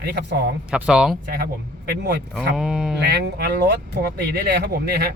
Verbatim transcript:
อันนี้ขับสองขับสองใช่ครับผมเป็นโหมดขับแรงออนโรดปกติได้เลยครับผมเนี่ยฮะ